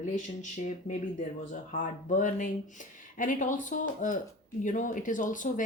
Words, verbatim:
relationship, maybe there was a hard burning, and it also uh, you know it is also very